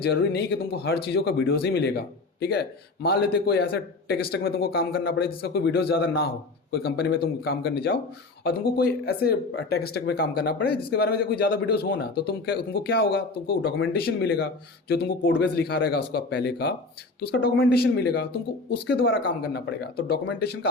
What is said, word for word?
जरूरी नहीं कि तुमको हर चीज़ों का वीडियोज़ ही मिलेगा, ठीक है। मान लेते कोई ऐसा टेक स्टैक में तुमको काम करना पड़े जिसका कोई वीडियोस ज़्यादा ना हो, कोई कंपनी में तुम काम करने जाओ और तुमको कोई ऐसे टेक स्टैक में काम करना पड़े जिसके बारे में कोई ज़्यादा वीडियोस हो ना, तो तुम क्या तुमको क्या होगा, तुमको डॉक्यूमेंटेशन मिलेगा। जो तुमको कोड बेस लिखा रहेगा उसका पहले का, तो उसका डॉक्यूमेंटेशन मिलेगा, तुमको उसके द्वारा काम करना पड़ेगा। तो डॉक्यूमेंटेशन का